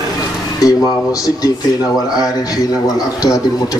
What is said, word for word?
إمام الصديقين والعارفين والأكتاب المتقين